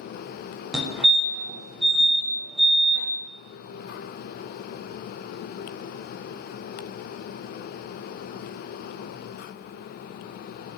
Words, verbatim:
(no speech)